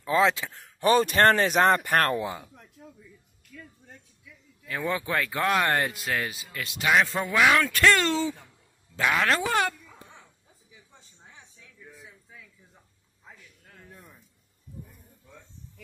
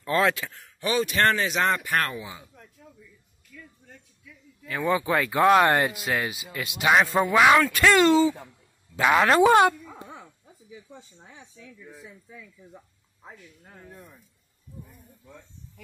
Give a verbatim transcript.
Our t whole town is our power. And look what God says. It's time for round two. Battle up. That's a good question. I asked Andrew the same thing because I didn't know.